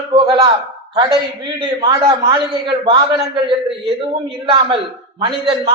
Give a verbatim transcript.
போகலாம். கடை, வீடு, மாட மாளிகைகள், வாகனங்கள் என்று எதுவும் இல்லாமல் மனிதன்